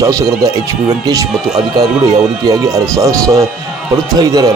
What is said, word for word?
ಶಾಸಕರಾದ H P Venkatesh ಮತ್ತು ಅಧಿಕಾರಿಗಳು ಯಾವ ರೀತಿಯಾಗಿ ಸಾಹಸ ಪಡುತ್ತಾ ಇದ್ದಾರೆ